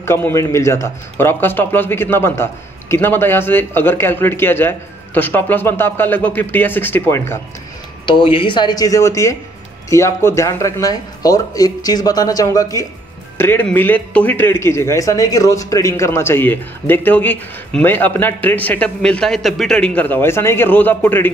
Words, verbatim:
कम movement मिल जाता और आपका स्टॉप लॉस भी कितना बनता कितना बनता यहाँ से अगर कैलकुलेट किया जाए तो स्टॉप लॉस बनता आपका लगभग फिफ्टी या सिक्सटी पॉइंट का। तो यही सारी चीज़ें होती है, ये आपको ध्यान रखना है। और एक चीज़ बताना चाहूँगा कि ट्रेड मिले तो ही ट्रेड कीजिएगा, ऐसा नहीं कि रोज ट्रेडिंग करना चाहिए। देखते हो कि मैं अपना ट्रेड सेटअप मिलता है तब भी ट्रेडिंग करता हूँ, ऐसा नहीं कि रोज आपको ट्रेडिंग